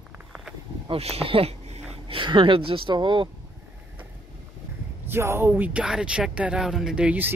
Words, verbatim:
Oh shit, for real, just a hole? Yo, we gotta check that out under there. You see